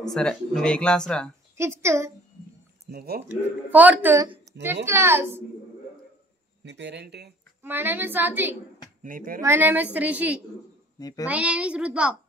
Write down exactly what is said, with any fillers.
సరే నువ్వు ఏ క్లాస్ రా? ఫిఫ్త్. నువ్వు? ఫోర్త్. Fifth class. నీ పేరేంటి? My name is Satvik. నీ పేరు? My name is Rishi. నీ పేరు? My name is రుద్బాబ్.